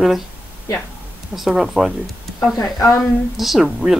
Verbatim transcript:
Really? Yeah. I still can't find you. Okay, um... This is a really